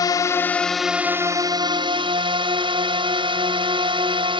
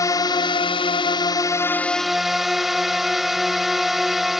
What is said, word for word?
(no speech)